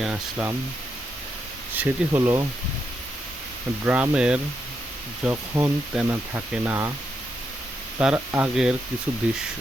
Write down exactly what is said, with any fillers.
আসলাম, সেটি হলো ড্রামের যখন তেনা থাকে না তার আগের কিছু দৃশ্য।